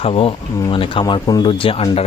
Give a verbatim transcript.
খাবো মানে খামারকুণ্ডুর যে আন্ডার